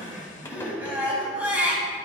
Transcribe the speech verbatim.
(no speech)